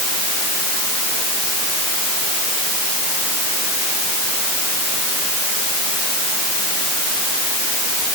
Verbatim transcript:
(no speech)